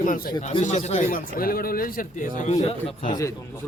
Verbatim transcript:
शेतकरी माणसं